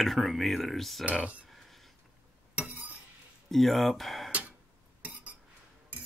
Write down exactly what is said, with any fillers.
bedroom either, so. Yup.